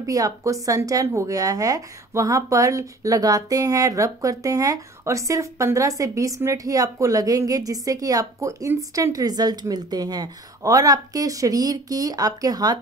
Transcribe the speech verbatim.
भी आपको sun tan हो गया है वहां पर लगाते हैं, रब करते हैं और सिर्फ पंद्रह से बीस मिनट ही आपको लगेंगे, जिससे कि आपको इंस्टेंट रिजल्ट मिलते हैं और आपके शरीर की, आपके हाथ